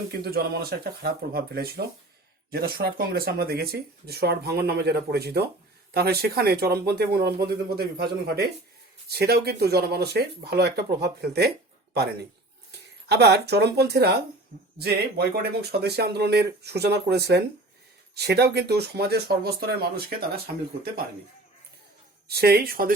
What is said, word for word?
কিন্তু জনমানসে একটা খারাপ প্রভাব ফেলেছিল, যেটা সুরাট কংগ্রেসে আমরা দেখেছি, যে সুরাট ভাঙন নামে যেটা পরিচিত। তাহলে সেখানে চরমপন্থী এবং নরমপন্থীদের মধ্যে বিভাজন ঘটে, সেটাও কিন্তু জনমানসে ভালো একটা প্রভাব ফেলতে পারেনি। আবার চরমপন্থীরা যে বয়কট এবং স্বদেশী আন্দোলনের সূচনা করেছিলেন, সেটাও কিন্তু সমাজের সর্বস্তরের মানুষকে তারা সামিল করতে পারেনি। সেই স্বদেশী